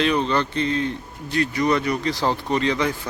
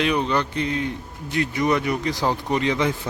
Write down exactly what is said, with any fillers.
ਇਹ ਹੋਗਾ ਕਿ ਜੀਜੂ ਆ ਜੋ ਕਿ ਸਾਊਥ ਕੋਰੀਆ ਦਾ ਹਿੱਸਾ